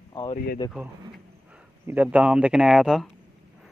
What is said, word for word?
और ये देखो इधर धाम देखने आया था,